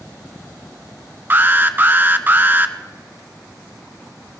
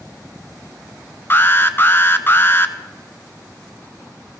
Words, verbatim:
(no speech)